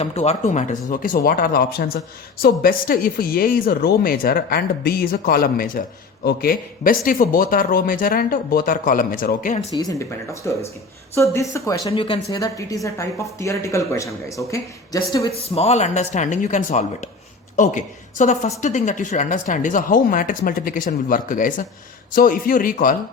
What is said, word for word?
M two are two matrices. Okay, so what are the options? So best if A is a row major and B is a column major. Okay, best if both are row major and both are column major. Okay, and C is independent of storage scheme. So this question you can say that it is a type of theoretical question, guys. Okay, just with small understanding you can solve it. Okay, so the first thing that you should understand is how matrix multiplication will work, guys. So if you recall,